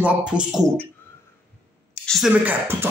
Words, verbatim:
postcode. She said, make I put